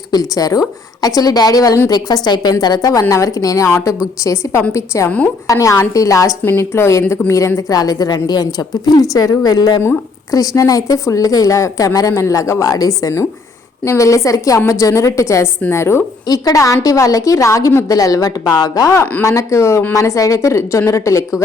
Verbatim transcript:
పిలిచారు. Actually daddy వాళ్ళని breakfast అయిపోయిన తర్వాత వన్ అవర్కి నేనే ఆటో బుక్ చేసి పంపించాము. కానీ ఆంటీ లాస్ట్ మినిట్లో ఎందుకు మీరెందుకు రాలేదు రండి అని చెప్పి పిలిచారు. వెళ్ళాము. కృష్ణని అయితే ఫుల్గా ఇలా కెమెరామెన్ లాగా వాడేశాను. నేను వెళ్ళేసరికి అమ్మ జొన్న రొట్టె చేస్తున్నారు. ఇక్కడ ఆంటీ వాళ్ళకి రాగి ముద్దలు అలవాటు బాగా. మనకు మన సైడ్ అయితే జొన్న రొట్టెలు ఎక్కువగా